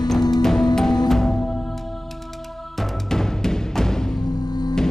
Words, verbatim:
(no speech)